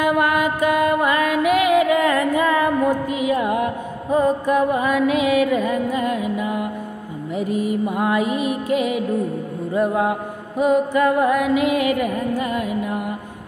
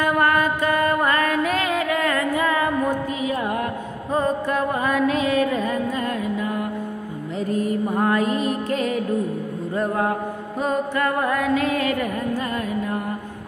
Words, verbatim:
कवने रंग मोतिया हो कवने रंगना हमारी माई के डूरवा हो कवने रंगना।